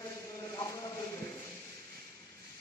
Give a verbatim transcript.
আপনারা